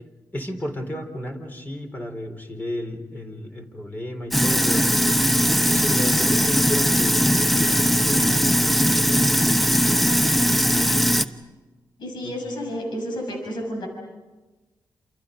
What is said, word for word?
¿Es importante vacunarnos? Sí, para reducir el el el problema y todo, pero pero al mismo tiempo, Y si esos, efe- esos efectos secundarios